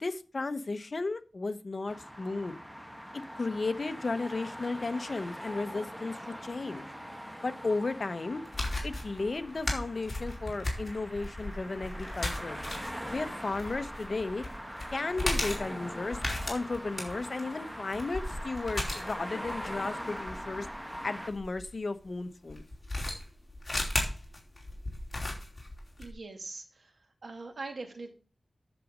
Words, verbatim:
This transition was not smooth. It created generational tensions and resistance to change. But over time, it laid the foundation for innovation driven agriculture, where farmers today can be data users, entrepreneurs, and even climate stewards rather than just producers at the mercy of monsoons. Yes, uh, I definitely